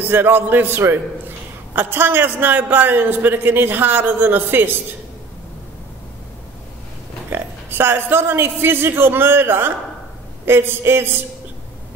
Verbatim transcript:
that I've lived through. A tongue has no bones, but it can hit harder than a fist. Okay. So it's not only physical murder, it's, it's